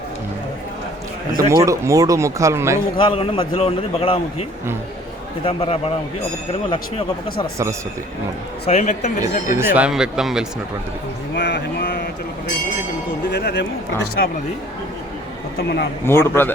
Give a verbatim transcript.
అంటే మూడు మూడు ముఖాలు ఉన్నాయి. మూడు ముఖాలు ఉండి మధ్యలో ఉన్నది బగళాముఖి, పీతాంబర బగళాముఖి, ఒక పక్కనేమో లక్ష్మి, ఒక పక్క సరస్వతి. సరస్వతి స్వయం వ్యక్తం ఇది స్వయం వ్యక్తం వెలిసినటువంటిది. హిమా హిమాచల్ ప్రదేశ్ ఉంది కానీ అదేమో ప్రతిష్టాపనది. మొత్తం మన మూడు ప్రదే